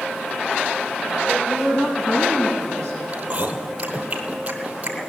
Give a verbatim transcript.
We're not doing it.